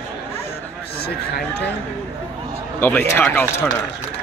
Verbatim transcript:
Sick hang time. Lovely tackle, Turner.